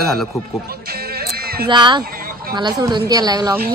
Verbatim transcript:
झालं खूप खूप जा मला सोडून गेलाय व्लॉग.